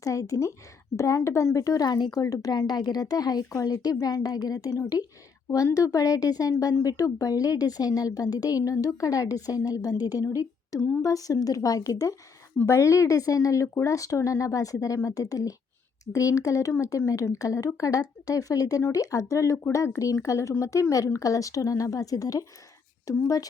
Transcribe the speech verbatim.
ತೋರಿಸ್ತಾ ಇದ್ದೀನಿ. ಬ್ರ್ಯಾಂಡ್ ಬಂದುಬಿಟ್ಟು ರಾಣಿ ಗೋಲ್ಡ್ ಬ್ರ್ಯಾಂಡ್ ಆಗಿರುತ್ತೆ, ಹೈ ಕ್ವಾಲಿಟಿ ಬ್ರ್ಯಾಂಡ್ ಆಗಿರುತ್ತೆ. ನೋಡಿ, ಒಂದು ಬಳೆ ಡಿಸೈನ್ ಬಂದುಬಿಟ್ಟು ಬಳ್ಳಿ ಡಿಸೈನಲ್ಲಿ ಬಂದಿದೆ, ಇನ್ನೊಂದು ಕಡ ಡಿಸೈನಲ್ಲಿ ಬಂದಿದೆ. ನೋಡಿ, ತುಂಬ ಸುಂದರವಾಗಿದೆ. ಬಳ್ಳಿ ಡಿಸೈನಲ್ಲೂ ಕೂಡ ಸ್ಟೋನನ್ನು ಬಾರಿಸಿದ್ದಾರೆ ಮಧ್ಯದಲ್ಲಿ. ಗ್ರೀನ್ ಕಲರು ಮತ್ತು ಮೆರೂನ್ ಕಲರು ಕಡ ಟೈಫಲ್ಲಿದೆ ನೋಡಿ, ಅದರಲ್ಲೂ ಕೂಡ ಗ್ರೀನ್ ಕಲರು ಮತ್ತು ಮೆರೂನ್ ಕಲರ್ ಸ್ಟೋನನ್ನು ಬಾರಿಸಿದ್ದಾರೆ. ತುಂಬ